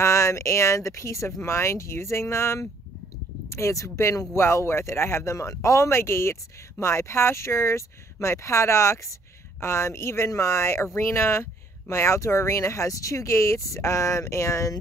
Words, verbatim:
um, and the peace of mind using them, it's been well worth it. I have them on all my gates, my pastures, my paddocks, um, even my arena. My outdoor arena has two gates, um, and